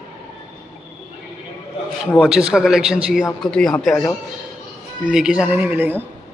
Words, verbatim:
Watches का collection चाहिए आपको तो यहाँ पे आ जाओ, लेके जाने नहीं मिलेगा।